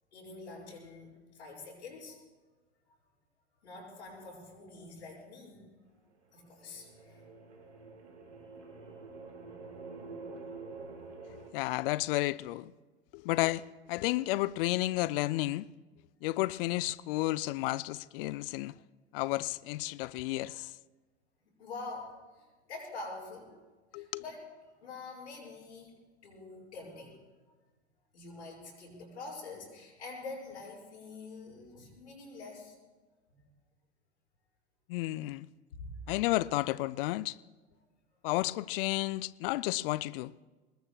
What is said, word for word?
Eating lunch in five seconds? Not fun for foodies like me, of course. Yeah, that's very true. But I, I think about training or learning, you could finish schools or master skills in hours instead of years. Wow, that's powerful, but uh, maybe too tempting. You might skip the process and then life feels meaningless. Hmm. I never thought about that. Powers could change not just what you do,